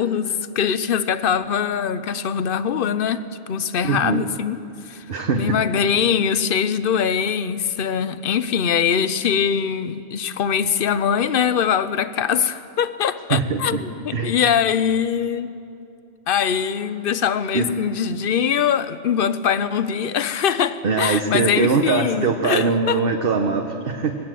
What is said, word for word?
Os que a gente resgatava cachorro da rua, né? Tipo, uns ferrados, Uhum. assim. Bem magrinhos, cheios de doença. Enfim, aí a gente, a gente convencia a mãe, né? Levava pra casa. E aí. Aí deixava meio escondidinho, enquanto o pai não via. É, isso que eu Mas ia perguntar se enfim. teu pai não, não reclamava.